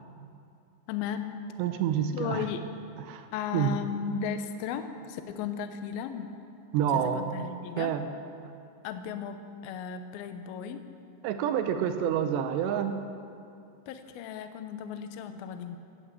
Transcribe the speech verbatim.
A me. Aggiungi Sky. Poi a mm. destra, seconda fila, no. cioè seconda riga, eh. abbiamo eh, Playboy. E come che questo lo sai, eh? Perché quando andavo al liceo andavo di